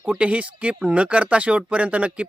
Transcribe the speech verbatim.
कुठेही स्किप न करता शेवटपर्यंत नक्की